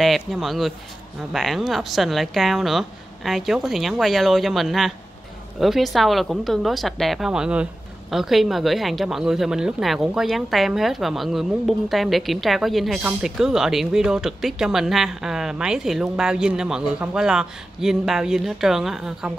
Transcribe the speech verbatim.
đẹp nha mọi người. Bản option lại cao nữa. Ai chốt thì nhắn qua Zalo cho mình ha. Ở phía sau là cũng tương đối sạch đẹp ha mọi người. Ở khi mà gửi hàng cho mọi người thì mình lúc nào cũng có dán tem hết, và mọi người muốn bung tem để kiểm tra có zin hay không thì cứ gọi điện video trực tiếp cho mình ha. À, máy thì luôn bao zin đó mọi người, không có lo, zin bao zin hết trơn á, không